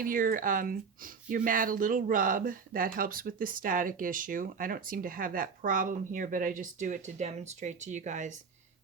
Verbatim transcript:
your um, your mat a little rub. That helps with the static issue. I don't seem to have that problem here, but I just do it to demonstrate to you guys